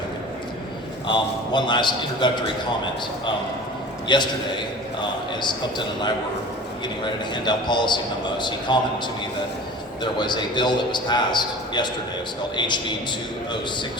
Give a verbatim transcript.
Um, one last introductory comment. Um, yesterday, uh, as Upton and I were getting ready to hand out policy memos, he commented to me that there was a bill that was passed yesterday. It's called H B two oh six